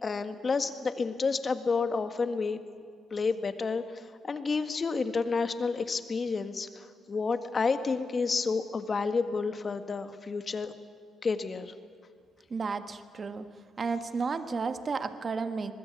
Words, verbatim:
And plus the interest abroad often may play better and gives you international experience, what I think is so valuable for the future career. That's true. And it's not just the academic